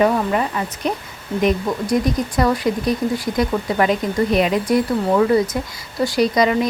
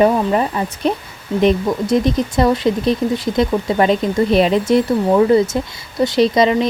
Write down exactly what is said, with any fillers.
আমরা আজকে দেখব। যেদিকে ইচ্ছা ও সেদিকেই কিন্তু সিধে করতে পারে, কিন্তু হেয়ারের যেহেতু মোড় রয়েছে তো সেই কারণে